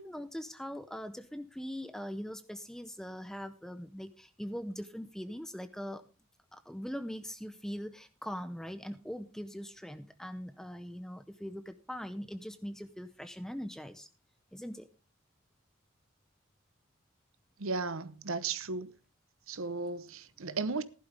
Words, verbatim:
noticed how uh, different tree uh, you know species uh, have um, like evoke different feelings, like a uh, willow makes you feel calm, right? And oak gives you strength, and uh, you know if you look at pine, it just makes you feel fresh and energized, isn't it? Yeah, that's true. So the emotion